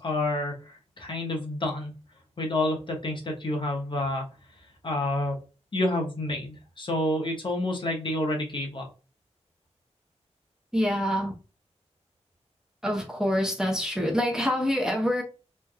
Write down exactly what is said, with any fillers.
are kind of done with all of the things that you have uh, uh, you have made. So it's almost like they already gave up. Yeah, of course, that's true. Like, have you ever